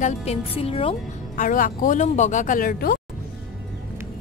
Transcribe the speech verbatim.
ডাল pencil ৰং আৰু আকৌ লম বগা কালাৰটো